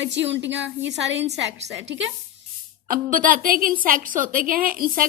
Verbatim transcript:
चींटियां, ये सारे इंसेक्ट्स है। ठीक है, अब बताते हैं कि इंसेक्ट्स होते क्या हैं। इंसेक्ट